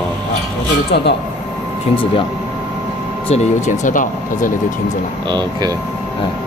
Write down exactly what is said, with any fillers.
啊，我这里转到，停止掉。这里有检测到，它这里就停止了。OK。哎。